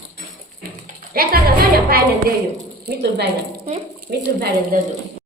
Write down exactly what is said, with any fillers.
Lekker naar je pijn en deel. Niet op bijna. Niet op bijna deel.